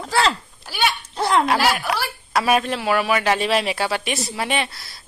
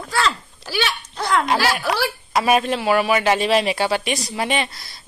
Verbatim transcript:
আমাৰ এইফালে মৰমৰ ডালিবাই মেকআপ আৰ্টিষ্ট মানে